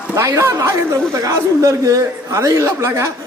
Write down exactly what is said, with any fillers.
நாகேந்திர கொடுத்த காசு உள்ள இருக்கு, அதையும் இல்ல பிள்ளைங்க.